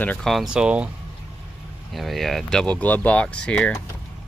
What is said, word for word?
Center console. You have a uh, double glove box here.